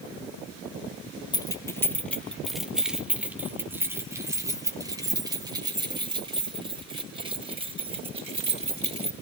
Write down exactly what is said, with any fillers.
(no speech)